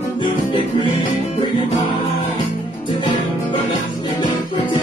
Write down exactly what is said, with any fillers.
New decree, bringing life to everlasting liberty.